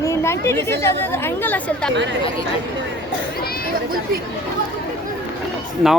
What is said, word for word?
ninety degrees angle असेल. Now